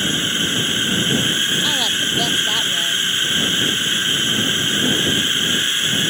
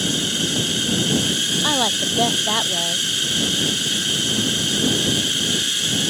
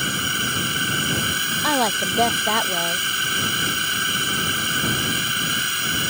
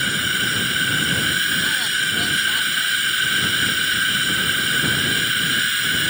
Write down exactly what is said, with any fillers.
I like them best that way.